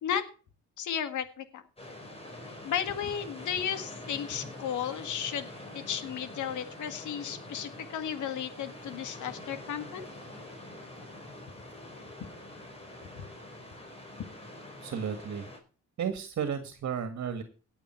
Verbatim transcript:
Not see a replica. By the way, do you think schools should teach media literacy specifically related to disaster content? Absolutely. If students learn early